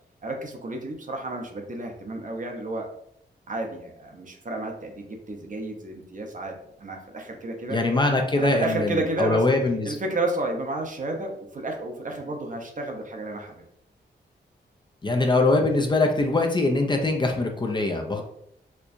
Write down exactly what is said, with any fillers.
أركّز في كُلّيتي دي بصراحة أنا مش بادّي لها اهتمام أوي يعني اللي هو عادي يعني مش فارقة معايا التقدير جِبت ز جيد، ز امتياز، عادي، أنا في الآخر كده، كده يعني معنى كده أنا في إن الآخر كده، كده بس الأولوية بالنسب الفكرة بس آه، يبقى معايا الشهادة وفي الآخر وفي الآخر برضه هاشتغل بالحاجة اللي أنا حاببها. يعني الأولوية بالنسبة لك دلوقتي إن أنت تنجح من الكُلّية بغ